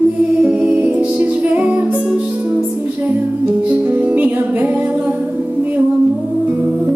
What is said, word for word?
Nestes versos tão singelos, minha bela, meu amor.